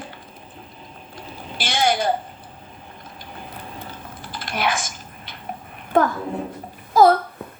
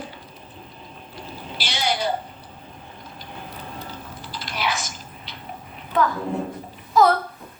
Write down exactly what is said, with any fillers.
Merci. Pas. Oh.